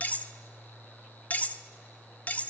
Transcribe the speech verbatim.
(no speech)